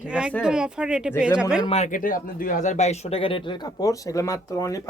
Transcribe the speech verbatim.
ঠিক আছে একদম অফার রেটে পেয়ে যাবেন মার্কেটে আপনি দুই হাজার বাইশশো টাকা রেটের কাপড় সেগুলো মাত্র অনলি